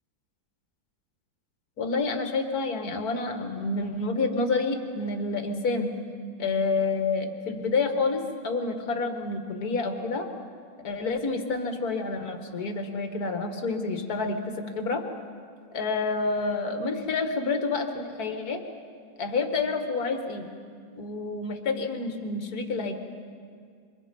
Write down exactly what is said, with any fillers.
والله انا شايفه يعني، او انا من وجهه نظري ان الانسان آه، في البدايه خالص اول ما يتخرج من الكليه او كده، آه، لازم يستنى شويه على نفسه، يهدى شويه كده على نفسه، ينزل يشتغل يكتسب خبره. آه، من خلال خبرته بقى في الحياه آه، هيبدا يعرف هو عايز ايه ومحتاج ايه من من الشريك اللي هيكون.